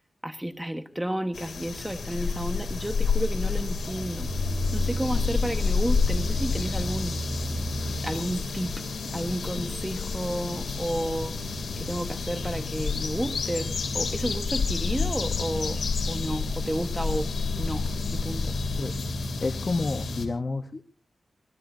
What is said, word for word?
a fiestas electrónicas y eso, están en esa onda, y yo te juro que no lo entiendo. No sé cómo hacer para que me guste, no sé si tenés algún, algún tip, algún consejo o qué tengo que hacer para que me guste. ¿O es un gusto adquirido o, o no? ¿O te gusta o no? Y punto. Pues es como, digamos,